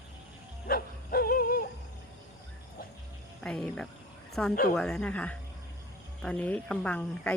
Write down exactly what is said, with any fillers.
ไปแบบซ่อนตัวแล้วนะคะตอนนี้กำบังใกล้